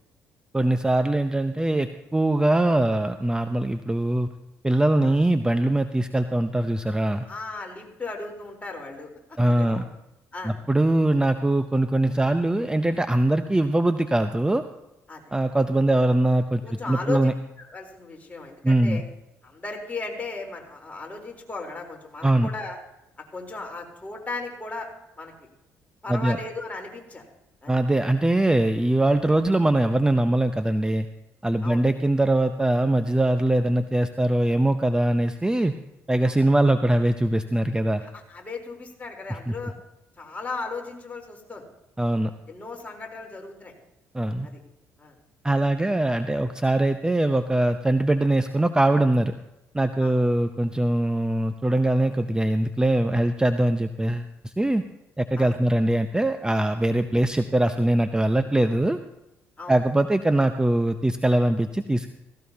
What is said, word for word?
కొన్నిసార్లేంటంటే ఎక్కువగా నార్మల్‌గా ఇప్పుడు పిల్లల్ని బండ్ల మీద తీసుకెళ్తా ఉంటారు చూసారా? ఆ! లిఫ్ట్ అడుగుతూ ఉంటారు వాళ్ళు. ఆ! ఏమో. ఆ! అప్పుడు నాకు కొన్ని కొన్ని సార్లు ఏంటంటే అందరికి ఇవ్వబుద్ధి కాదు. అదే. ఆహ్, కొంతమంది ఎవరన్నా కొంచెం కొంచెం చిన్న పిల్లల్ని ఆలోచించవలసిన విషయం. ఎందుకంటే, హ్మ్. అందరికీ అంటే మనం ఆ ఆలోచించుకోవాలి గదా! కొంచెం మనం అవును. కూడా ఆ కొంచెం ఆ చూడడానికి కూడా మనకి అదే. పర్వాలేదు అని అనిపించాలి. అది. అదే. అంటే ఇవాల్టి రోజుల్లో మనం ఎవరిని నమ్మలేం కదండీ! ఆళ్ళు అవును. బండెక్కిన తర్వాత మధ్య దారిలో ఏదన్నా చేస్తారో ఏమో కదా! అనేసి పైగా అదే. సినిమాల్లో కూడా అవే చూపిస్తున్నారు కదా! అవే చూపిస్తున్నాడు కదా! అందులో చాలా ఆలోచించవలసొస్తోంది. అవును. ఎన్నో సంఘటనలు జరుగుతున్నాయి. అవును. అది. ఆ! అలాగా అంటే ఒకసారైతే ఒక చంటి బిడ్డనేసుకొని ఒక ఆవిడున్నారు. నాకు ఆహా! కొంచెం చూడంగానే కొద్దిగా ఎందుకులే హెల్ప్ చేద్దాం అని చెప్పేసి, ఆ! "ఎక్కడికెళ్తున్నారండి?" అంటే ఆహ్, వేరే ప్లేస్ చెప్పారు. అసలు నేను అటు వెళ్ళట్లేదు. అవును. కాకపోతే ఇక నాకు తీసుకెళ్ళాలనిపించి తీసుకెళ్ళా.